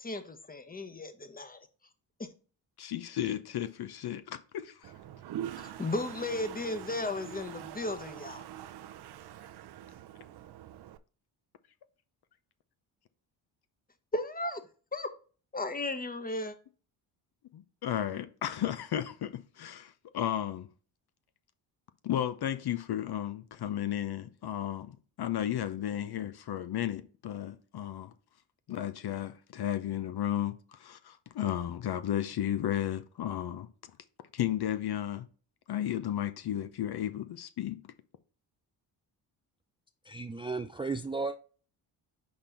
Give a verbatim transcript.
ten percent. He ain't yet denied it. She said ten percent. Bootleg Denzel is in the building, y'all. I hear you, man. All right. um. Well, thank you for um coming in. Um, I know you haven't been here for a minute, but um, glad you have, to have you in the room. Um, God bless you, Rev. Um, King Devion, I yield the mic to you if you're able to speak. Amen. Praise the Lord.